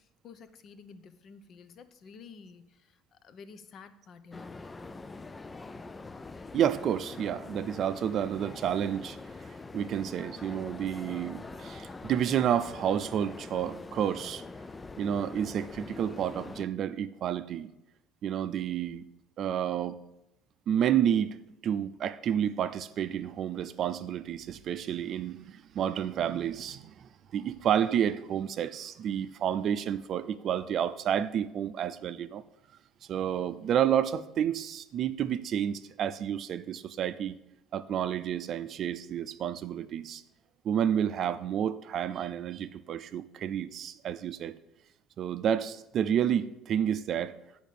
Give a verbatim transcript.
who's succeeding in different fields. That's really a very sad part, you know. Yeah, of course. Yeah, that is also the another challenge we can say is, you know, the division of household chore chores, you know, is a critical part of gender equality. You know, the uh, men need to actively participate in home responsibilities, especially in modern families. The equality at home sets the foundation for equality outside the home as well, you know. So there are lots of things need to be changed. As you said, the society acknowledges and shares the responsibilities. Women will have more time and energy to pursue careers, as you said. So that's the really thing is that